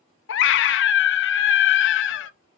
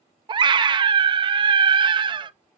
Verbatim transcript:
(no speech)